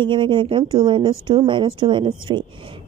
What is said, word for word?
এখানে দেখলাম two minus two minus two minus three